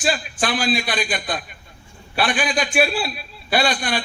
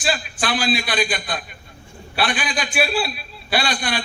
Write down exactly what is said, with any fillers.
सामान्य कार्यकर्ता कारखान्याचा चेअरमन कैलास नाना